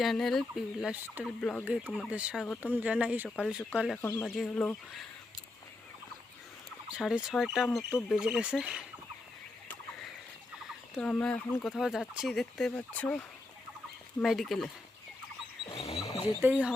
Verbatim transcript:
Channel Piu lifestyle ব্লগে তোমাদের স্বাগতম জানাই। সকাল সকাল এখন বাজে হলো সাড়ে ছয়টা মতো বেজে গেছে। তো আমরা এখন কোথাও যাচ্ছি, দেখতে পাচ্ছ মেডিকেলে যেতেই হবে।